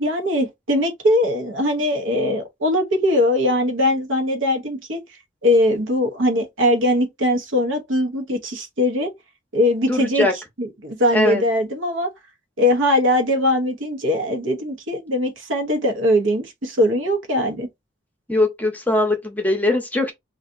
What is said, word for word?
Yani demek ki hani e, olabiliyor. Yani ben zannederdim ki e, bu hani ergenlikten sonra duygu geçişleri e, bitecek Duracak. Evet. zannederdim ama e, hala devam edince e, dedim ki demek ki sende de öyleymiş. Bir sorun yok yani. Yok yok, sağlıklı bireyleriz çok.